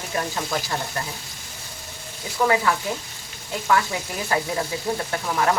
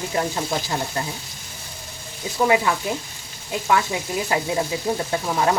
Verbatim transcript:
Crunch हमको अच्छा लगता है। इसको मैं ढक के एक पाँच मिनट के लिए साइड में रख देती हूँ, जब तक हम हमारा